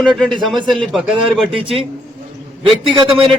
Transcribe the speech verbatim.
ఉన్నటువంటి సమస్యల్ని పక్కదారి పట్టించి వ్యక్తిగతమైన